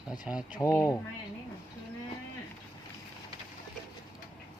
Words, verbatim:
ประชาโชค